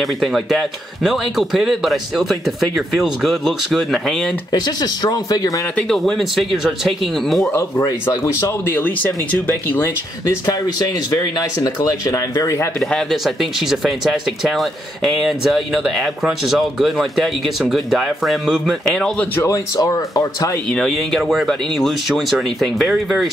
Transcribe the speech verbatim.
everything like that. No ankle pivot, but I still think the figure feels good, looks good in the hand. It's just a strong figure, man. I think the women's figures are taking more upgrades. Like we saw with the Elite seventy-two Becky Lynch, this Kairi Sane is very nice in the collection. I'm very happy to have this. I think she's a fantastic talent, and uh, you know, the ab crunch is all good and like that. You get some good diaphragm movement, and all the joints are, are tight. You know, you ain't got to worry about any loose joints or anything. Very, very